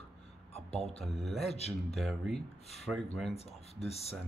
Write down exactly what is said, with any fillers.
about a legendary fragrance of this scent.